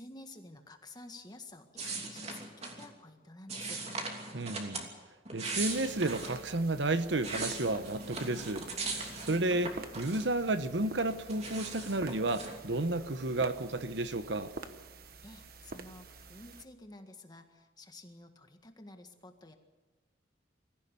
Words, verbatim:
エスエヌエス での拡散しやすさを意識した設計がポイントなんです。うんうん、エスエヌエス での拡散が大事という話は納得です。それでユーザーが自分から投稿したくなるにはどんな工夫が効果的でしょうか？ええ、その工夫についてなんですが、写真を撮りたくなるスポットや